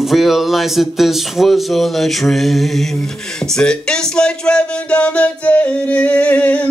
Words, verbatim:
realized that this was all a dream. Said it's like driving down a dead end.